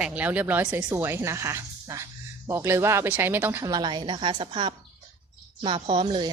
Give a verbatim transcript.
แต่งแล้วเรียบร้อยสวยๆนะคะนะบอกเลยว่าเอาไปใช้ไม่ต้องทำอะไรนะคะสภาพมาพร้อมเลย